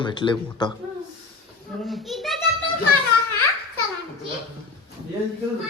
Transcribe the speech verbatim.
भेटले मोठा.